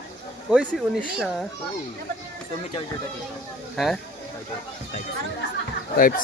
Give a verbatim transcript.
Uy, si Unis siya. Oh. So may charger ka dito? Ha? Type C. Type C.